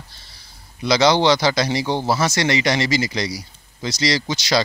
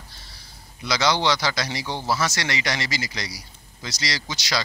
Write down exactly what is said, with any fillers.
लगा हुआ था टहनी को, वहाँ से नई टहनी भी निकलेगी। तो इसलिए कुछ